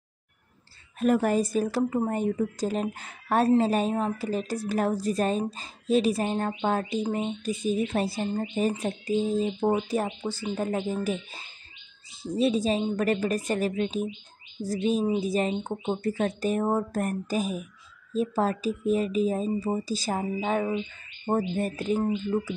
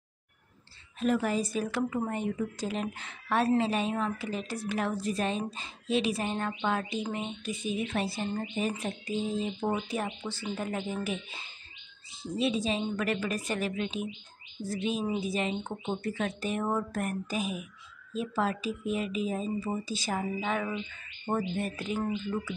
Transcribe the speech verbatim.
Hello guys, welcome to my YouTube channel. आज मैं लाई हूँ आपके लेटेस्ट ब्लाउज डिज़ाइन। ये डिज़ाइन आप पार्टी में किसी भी फंक्शन में पहन सकती है। ये बहुत ही आपको सुंदर लगेंगे। ये डिज़ाइन बड़े बड़े सेलिब्रिटी भी इन डिज़ाइन को कॉपी करते हैं और पहनते हैं। ये पार्टी वेयर डिज़ाइन बहुत ही शानदार और बहुत बेहतरीन लुक